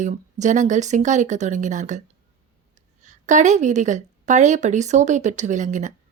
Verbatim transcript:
ஜனங்கள் சிங்காரிக்க தொடங்கினார்கள். கடை வீதிகள் பழையபடி சோபை பெற்று விளங்கின.